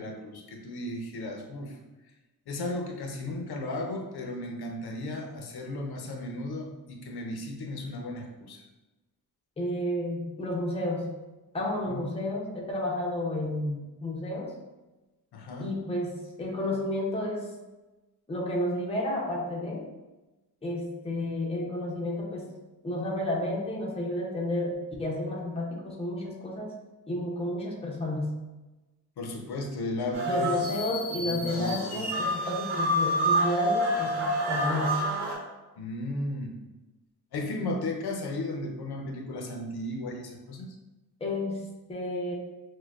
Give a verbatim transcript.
Veracruz, que tú dijeras, uff, es algo que casi nunca lo hago, pero me encantaría hacerlo más a menudo y que me visiten es una buena excusa. Eh, los museos. Amo los Mm. museos, he trabajado en museos y Ajá, pues el conocimiento es lo que nos libera, aparte de, este, el conocimiento pues nos abre la mente y nos ayuda a entender y a ser más empáticos con muchas cosas y mu- con muchas personas. por supuesto, el arte Los es... museos y los del arte, los espacios cultu- culturales, pues también. Mm. ¿Hay filmotecas ahí donde pongan películas antiguas y esas cosas? Este,